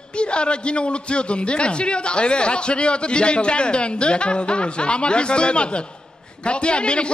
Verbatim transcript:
Bir ara yine unutuyordun değil mi? Kaçırıyordu aslında. Evet. Kaçırıyordu, dilinden döndü. Yakaladım hocam. Ama biz duymadık. Katiyen benim